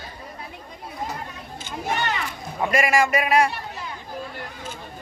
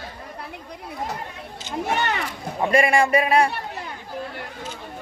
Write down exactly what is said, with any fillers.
அப்படியே அப்படியே